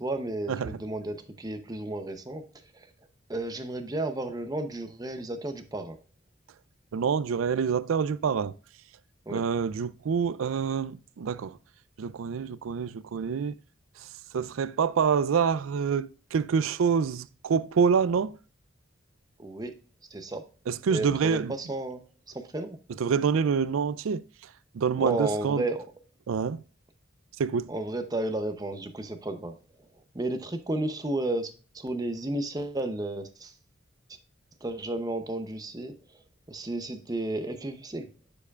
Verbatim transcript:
toi, mais je vais te demander un truc qui est plus ou moins récent. Euh, j'aimerais bien avoir le nom du réalisateur du Parrain. Le nom du réalisateur du Parrain. Oui. Euh, du coup, euh, d'accord. Je le connais, je le connais, je le connais. Ça serait pas par hasard euh, quelque chose Coppola, non? Oui, c'était ça. Est-ce que je Mais tu connais devrais, pas son, son prénom? je devrais donner le nom entier? Donne-moi deux Non, en secondes. vrai, Hein? Je t'écoute. en vrai, t'as eu la réponse, du coup, c'est pas grave. Mais il est très connu sous, euh, sous les initiales. euh, Si t'as jamais entendu, c'est, c'est- c'était F F C.